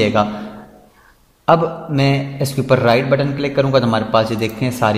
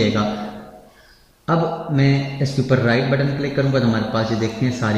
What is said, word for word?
अब मैं इसके ऊपर राइट बटन क्लिक करूंगा तो हमारे पास ये देखते हैं सारी